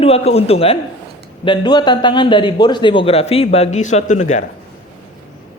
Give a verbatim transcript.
Dua keuntungan dan dua tantangan dari bonus demografi bagi suatu negara.